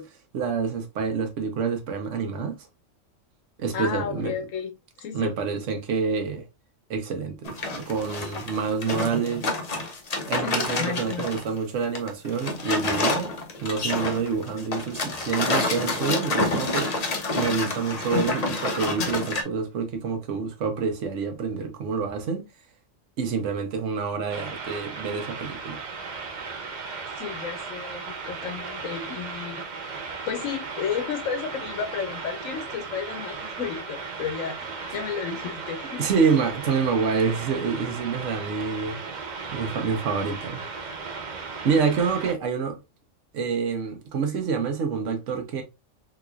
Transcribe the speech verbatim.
las, las películas de Spider-Man animadas. Especial, ah, ok, me, ok. Sí, sí. Me parecen que excelentes. O sea, con Miles Morales. Es una persona que me gusta mucho la animación y el dibujo. No sé si lo dibujando y eso siempre me gusta mucho ver esas cosas porque como que busco apreciar y aprender cómo lo hacen. Y simplemente es una hora de arte ver esa película. Sí, ya sé, totalmente. Y pues sí, eh, justo eso que me iba a preguntar. ¿Quién es tu Spider-Man favorito? Pero ya, ya me lo dijiste. Sí, ma, Tobey Maguire es, es, es mi, mi, mi favorito. Mira, que uno que hay uno... Eh, ¿Cómo es que se llama el segundo actor que